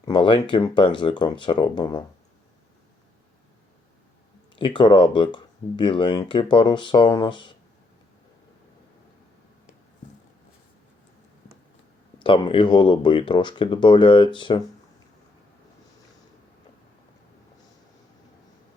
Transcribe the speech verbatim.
Маленьким пензликом це робимо. І кораблик. Біленький паруса у нас. Там і голубий трошки додається.